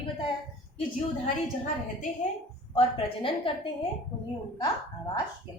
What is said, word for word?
बताया कि जीवधारी जहाँ रहते हैं और प्रजनन करते हैं उन्हें उनका आवास